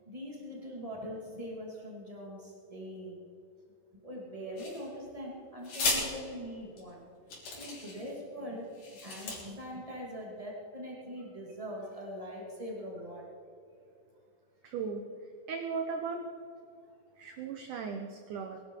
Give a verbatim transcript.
These little bottles save us from germs daily. We barely notice them until we need one. In today's world, hand sanitizer definitely deserves a lifesaver award. True. And what about shoe shines cloth?